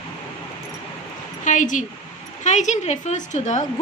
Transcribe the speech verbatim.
Hygiene. Hygiene refers to the good